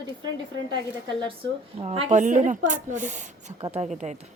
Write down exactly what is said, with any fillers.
Different different ಆಗಿದೆ colours. ಪಲ್ಲು ಸಖತ್ತಾಗಿದೆ ಇದು.